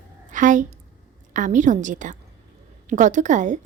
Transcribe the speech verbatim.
High, আমি রঞ্জিতা। গতকাল